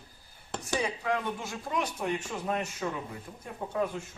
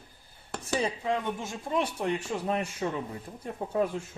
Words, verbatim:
Це, як правило, дуже просто, якщо знаєш, що робити. От я показую, що